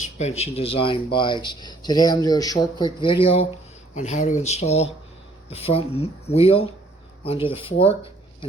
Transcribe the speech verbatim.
Suspension Design bikes. Today I'm doing a short quick video on how to install the front wheel under the fork.